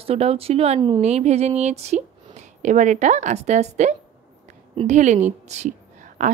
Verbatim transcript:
পোস্তটাও ছিল আর নুনেই ভেজে নিয়েছি। এবার এটা আস্তে আস্তে ঢেলে নিচ্ছি।